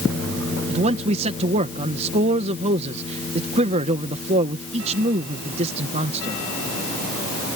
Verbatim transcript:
But once we set to work on the scores of hoses that quivered over the floor with each move of the distant monster,